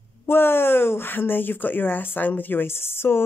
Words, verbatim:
Whoa, and there you've got your air sign with your Ace of Swords.